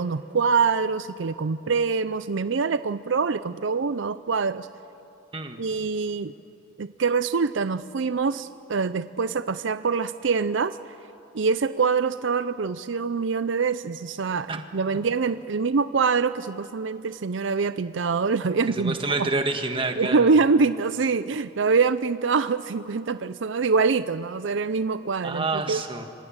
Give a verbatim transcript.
unos cuadros y que le compremos. Y mi amiga le compró, le compró uno o dos cuadros. Mm. Y ¿qué resulta? Nos fuimos eh, después a pasear por las tiendas y ese cuadro estaba reproducido un millón de veces. O sea, lo vendían en el mismo cuadro que supuestamente el señor había pintado. Lo habían que pintado, supuestamente era original, claro. Lo habían pintado, sí, lo habían pintado cincuenta personas igualito, ¿no? O sea, era el mismo cuadro. Ah, entonces,